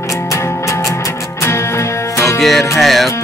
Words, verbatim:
Forget half